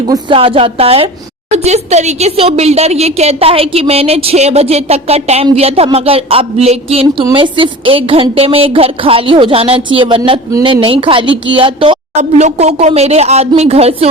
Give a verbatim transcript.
गुस्सा आ जाता है। जिस तरीके से वो बिल्डर ये कहता है कि मैंने छह बजे तक का टाइम दिया था, मगर अब लेकिन तुम्हें सिर्फ एक घंटे में ये घर खाली हो जाना चाहिए, वरना तुमने नहीं खाली किया तो सब लोगों को मेरे आदमी घर से